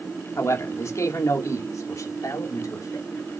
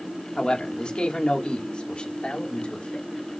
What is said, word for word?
However, this gave her no ease, for she fell into a fit.